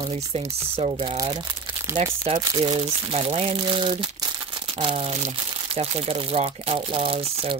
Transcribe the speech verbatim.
these things so bad. Next up is my lanyard. Um, definitely got to rock Outlaws, so